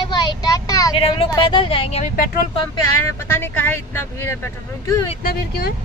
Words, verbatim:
फिर हम लोग पैदल जाएंगे। अभी पेट्रोल पंप पे आए हैं, पता नहीं कहाँ इतना भीड़ है पेट्रोल पंप। क्यों इतना भीड़ क्यों है?